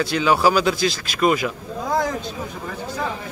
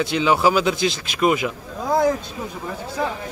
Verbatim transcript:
هاتي لا واخا ما درتيش الكشكوشه. ها هي الكشكوشه بغيتي كسا